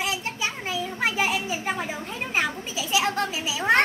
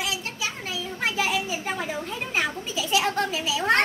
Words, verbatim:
Em chắc chắn này không ai chơi, em nhìn ra ngoài đường thấy đứa nào cũng đi chạy xe ôm ôm nẹo nẹo hết.